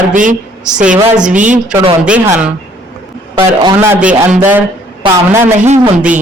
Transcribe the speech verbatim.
ਦੀ ਸੇਵਾ ਵੀ ਚੜਾਉਂਦੇ ਹਨ, ਪਰ ਉਹਨਾਂ ਦੇ ਅੰਦਰ ਭਾਵਨਾ ਨਹੀਂ ਹੁੰਦੀ।